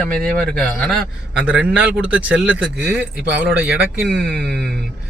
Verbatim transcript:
அமைதியாவா இருக்கா. ஆனா அந்த ரெண்டு நாள் கொடுத்த செல்லத்துக்கு இப்ப அவளோட இடக்கின்